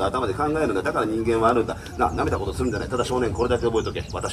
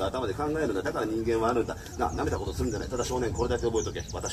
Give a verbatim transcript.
頭で考えるんだ。だから人間はあるんだ。な、舐めたことするんじゃない。ただ少年、これだけ覚えとけ。私